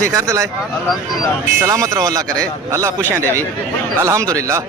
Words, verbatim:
ठीक करते लाए सलामत रहो अल्लाह करे अल्लाह खुशियां देवी अल्हम्दुलिल्लाह।